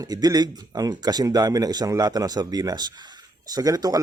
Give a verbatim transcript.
idilig ang kasindami ng isang lata ng sardinas. Sa ganitong